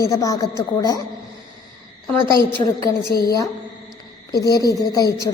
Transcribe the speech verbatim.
ചെയ്ത ഭാഗത്ത് കൂടെ നമ്മൾ തയ്ച്ചെടുക്കുകയാണ് ചെയ്യുക. ഇതേ രീതിയിൽ തയ്ച്ചു